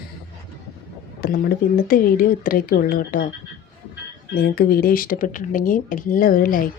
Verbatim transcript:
അപ്പം നമ്മുടെ ഇന്നത്തെ വീഡിയോ ഇത്രയൊക്കെ ഉള്ളൂ കേട്ടോ. നിങ്ങൾക്ക് വീഡിയോ ഇഷ്ടപ്പെട്ടിട്ടുണ്ടെങ്കിൽ എല്ലാവരും ലൈക്ക്